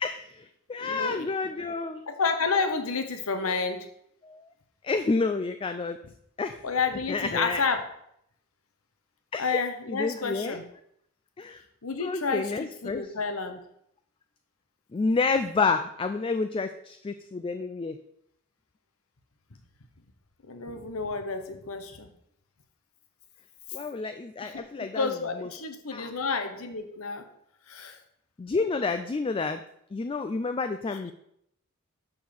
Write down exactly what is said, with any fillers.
Yeah, God, oh. So I cannot even delete it from my end. No, you cannot. Oh yeah, delete it ASAP. Oh yeah, Is next it yeah? question. Would you try Okay, street next food in question. Thailand? Never. I will never even try street food anywhere. I don't even know why that's a question. Why would like? I, I feel like that's Because the most. street food is not hygienic now. Do you know that? Do you know that? You know, you remember the time